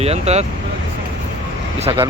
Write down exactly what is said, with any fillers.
Y entras y sacar